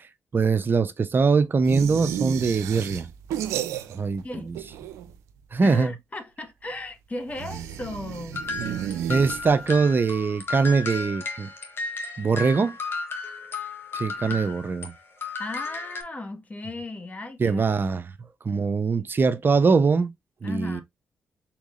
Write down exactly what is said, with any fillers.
Pues los que estaba hoy comiendo son de birria. Ay, ¿Qué, delicia. ¿Qué es eso? Es taco de carne de borrego. Sí, carne de borrego. Ah, ok. Ay, qué rico. Lleva como un cierto adobo y Ajá.